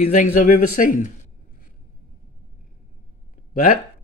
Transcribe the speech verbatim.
things I've ever seen. But